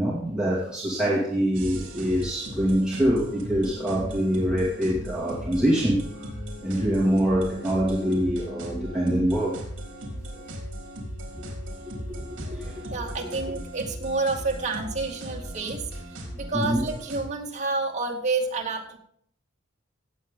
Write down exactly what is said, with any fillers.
know, that society is going through because of the rapid uh, transition into a more technologically uh, dependent world. Yeah, I think it's more of a transitional phase because Mhm. like humans have always adapted